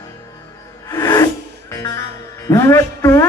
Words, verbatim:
ಯಾವತ್ತು